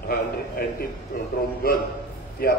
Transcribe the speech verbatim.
anti drone gun ती